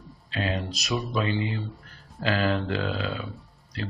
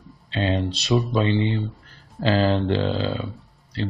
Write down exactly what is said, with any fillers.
and sort by name, and uh, it